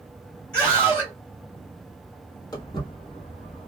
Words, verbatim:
No!